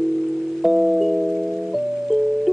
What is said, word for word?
(no speech)